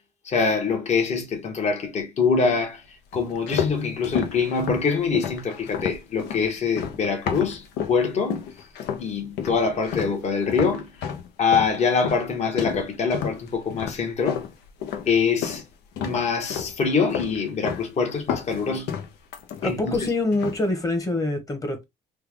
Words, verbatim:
O sea, lo que es este tanto la arquitectura, como yo siento que incluso el clima, porque es muy distinto, fíjate, lo que es eh, Veracruz, Puerto y toda la parte de Boca del Río, a ya la parte más de la capital, la parte un poco más centro, es más frío y Veracruz Puerto es más caluroso. ¿A poco sí hay mucha diferencia de temperatura?